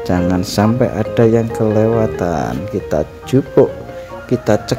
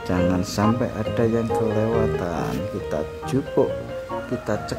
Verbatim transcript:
jangan sampai ada yang kelewatan. Kita jupuk, kita cek